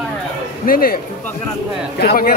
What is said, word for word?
नहीं नहीं छुपा के रखा है। क्या